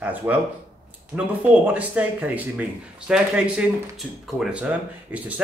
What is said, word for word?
as well. Number four, what does staircasing mean? Staircasing, to coin a term, is to